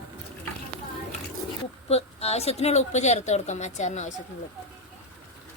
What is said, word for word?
ഉപ്പ് ആവശ്യത്തിനുള്ള ഉപ്പ് ചേർത്ത് കൊടുക്കാം. അച്ചാറിന് ആവശ്യത്തിനുള്ള ഉപ്പ്.